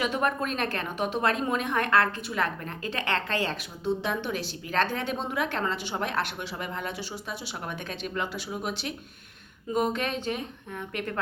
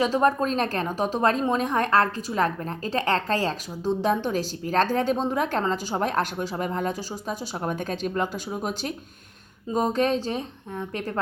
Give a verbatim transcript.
যতবার করি না কেন ততবারই মনে হয় আর কিছু লাগবে না। এটা একাই একশো দুর্দান্ত রেসিপি। রাধে রাধে বন্ধুরা, কেমন আছো সবাই? আশা করি সবাই ভালো আছো, সুস্থ আছো। সকাল থেকে আজকে ব্লগটা শুরু করছি। গোকে যে পেঁপে